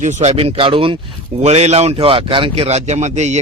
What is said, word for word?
soybean काढून वळे लावून ठेवा, कारण की राज्यामध्ये